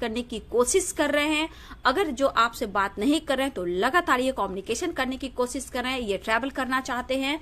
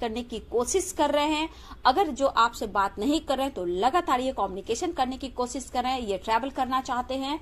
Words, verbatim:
करने की कोशिश कर रहे हैं, अगर जो आपसे बात नहीं कर रहे हैं तो लगातार ये कम्युनिकेशन करने की कोशिश कर रहे हैं, ये ट्रैवल करना चाहते हैं,